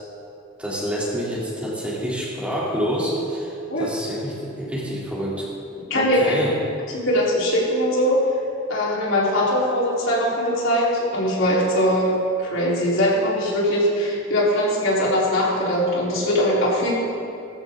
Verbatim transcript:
Das lässt mich jetzt tatsächlich sprachlos. Das ist ja richtig, richtig verrückt. Kann dir Okay. Artikel dazu schicken und so. Äh, hat mir mein Vater vor so zwei Wochen gezeigt und ich war echt so crazy. Seitdem habe ich wirklich über Pflanzen ganz anders nachgedacht und das wird halt auch viel